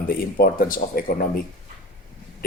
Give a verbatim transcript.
the importance of economic